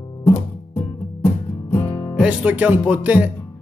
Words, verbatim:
έστω κι αν ποτέ